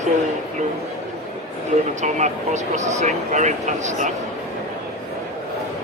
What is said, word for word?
Fluent, fluent automatic post-processing, very intense stuff.